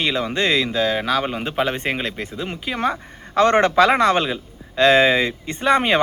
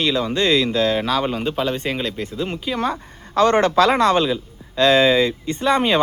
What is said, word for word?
இதில் வந்து இந்த நாவல் வந்து பல விஷயங்களை பேசுது. முக்கியமாக அவரோட பல நாவல்கள் இஸ்லாமிய